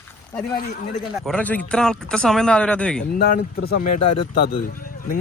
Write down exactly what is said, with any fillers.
ഇത്ര ഇത്ര സമയം എന്താണ് ഇത്ര സമയമായിട്ട് ആരും എത്താത്തത്?